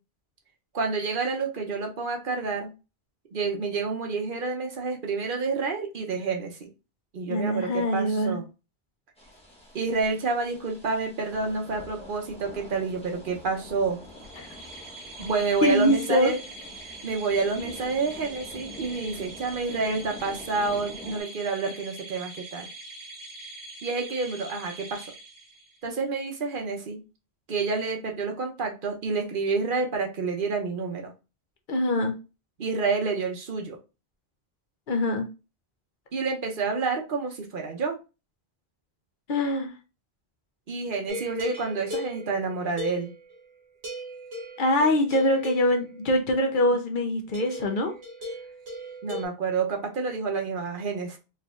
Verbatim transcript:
Cuando llega la luz que yo lo pongo a cargar, lle- me llega un mollejero de mensajes primero de Israel y de Génesis. Y yo, mira, pero ¿qué Ay, pasó? Israel, chava, discúlpame, perdón, no fue a propósito, ¿qué tal? Y yo, pero ¿qué pasó? Pues me voy a ¿qué los hizo? mensajes, me voy a los mensajes de Génesis y me dice, chama, Israel está pasado, no le quiero hablar, que no sé qué más, qué tal. Y es el que yo me pregunto, ajá, ¿qué pasó? Entonces me dice Génesis que ella le perdió los contactos y le escribió a Israel para que le diera mi número. Ajá, Israel le dio el suyo. ajá. Y le empezó a hablar como si fuera yo. Ah, Y Génesis, o sea, que cuando eso Génesis está enamorada de él. ay, yo creo que yo, yo, yo creo que vos me dijiste eso, ¿no? No me acuerdo, capaz te lo dijo la misma Génesis.